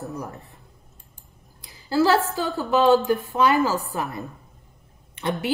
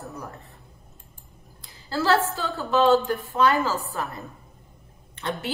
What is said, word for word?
in life. And let's talk about the final sign. A